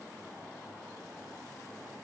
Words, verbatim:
(no speech)